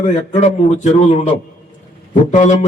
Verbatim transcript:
ఎక్కడ మూడు చెరువులు ఉండవు. పుట్టాలమ్మ